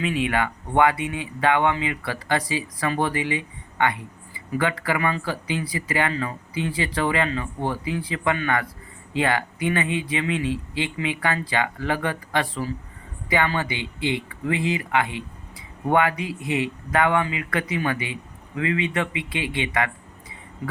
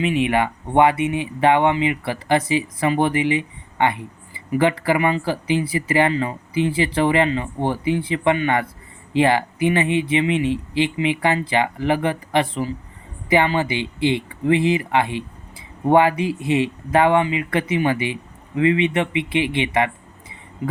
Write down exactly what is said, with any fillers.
जमिनीला वादीने दावा मिळकत असे संबोधले आहे. गट क्रमांक तीनशे त्र्याण्णव, तीनशे चौऱ्याण्णव व तीनशे पन्नास या तीनही जमिनी एकमेकांच्या लगत असून त्यामध्ये एक विहीर आहे. वादी हे दावा मिळकतीमध्ये विविध पिके घेतात.